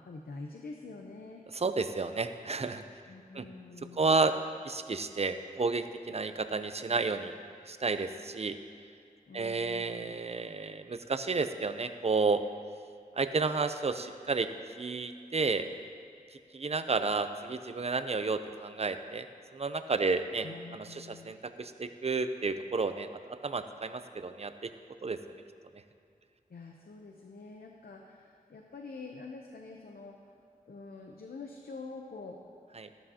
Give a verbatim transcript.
ぱり大事ですよね。そうですよね。うーうん。そこん。は意識して攻撃的な言い方にしないようにしたいですし、うーん。ええ、難しいですけどね、こう、相手の話をしっかり聞いて、聞きながら、次自分が何を言おうと考えて、その中でね、あの、取捨選択していくっていうところをね、あ頭使いますけどね、やっていくことですよね、きっとね。いや、そうですね。なんか、やっぱりなんですかね、その、うーん、自分の主張をこうはい。